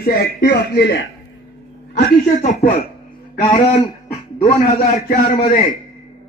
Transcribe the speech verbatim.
active असलेल्या अतिशय चप्पल, कारण दोन हजार चार मध्ये